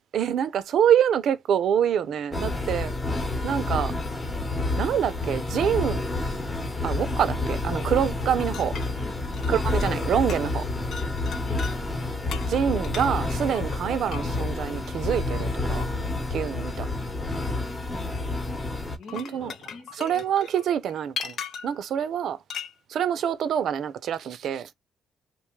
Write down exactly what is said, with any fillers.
え、なんかそういうの結構多いよね。だって、なんか、なんだっけ、ジン、あ、ウォッカだっけ、あの黒髪の方。黒髪じゃない、ロンゲンの方。ジンがすでに灰原の存在に気づいてるとかっていうのを見た。本当なのかな。それは気づいてないのかな。なんかそれは、それもショート動画でなんかちらっと見て、